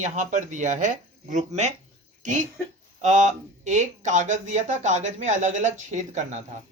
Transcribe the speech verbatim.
यहाँ पर दिया है ग्रुप में कि आ, एक कागज दिया था, कागज में अलग अलग छेद करना था।